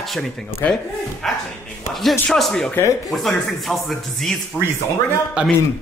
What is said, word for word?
catch anything, okay? Catch anything? What? Just trust me, okay? What's on your saying this house is a disease-free zone right now? I mean...